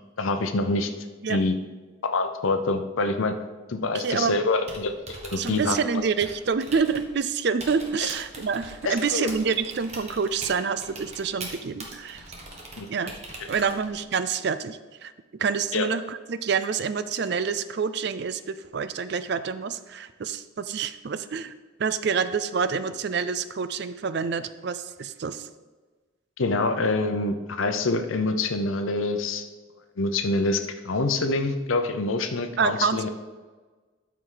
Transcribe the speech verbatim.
da habe ich noch nicht ja. die Verantwortung, weil ich meine, du weißt okay, ja selber. In der so ein bisschen in die Richtung, ein bisschen, ja, ein bisschen in die Richtung vom Coach sein hast du dich da schon begeben. Ja, aber auch noch nicht ganz fertig. Könntest du ja. noch kurz erklären, was emotionelles Coaching ist, bevor ich dann gleich weiter muss? Das, was ich, was, du hast gerade das Wort emotionelles Coaching verwendet. Was ist das? Genau, ähm, heißt so emotionales, emotionales Counseling, glaube ich, Emotional Counseling. Ah,